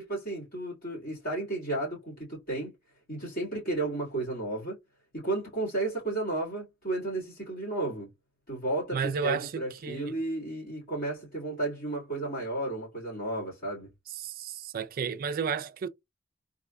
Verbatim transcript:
tipo assim, tu, tu estar entediado com o que tu tem e tu sempre querer alguma coisa nova. E quando tu consegue essa coisa nova, tu entra nesse ciclo de novo. Tu volta Mas eu acho por aquilo que. e, e, e começa a ter vontade de uma coisa maior ou uma coisa nova, sabe? Saquei. Mas eu acho que o